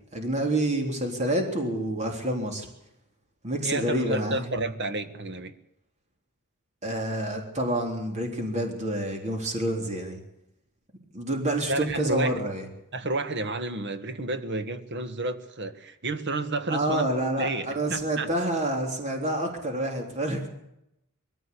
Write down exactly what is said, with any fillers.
اجنبي مسلسلات وافلام مصري، ميكس ايه اخر غريب انا مسلسل عارف. اتفرجت عليه اجنبي؟ آه طبعا بريكنج باد وجيم اوف ثرونز يعني، دول بقى اللي شفتهم لا اخر كذا واحد، مره يعني. اخر واحد يا معلم بريكنج باد وجيم اوف ثرونز دولت. جيم اوف ثرونز ده خلص وانا اه في لا لا، الكليه. انا سمعتها سمعتها اكتر واحد فاهم.